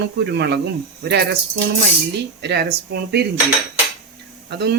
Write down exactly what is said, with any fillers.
കുരുമുളകും ഒരു അര സ്പൂൺ മല്ലി ഒരു അര സ്പൂൺ പെരിഞ്ചീരകം അതൊന്നും